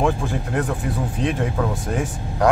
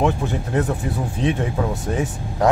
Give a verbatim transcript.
Hoje, por gentileza, eu fiz um vídeo aí para vocês, tá?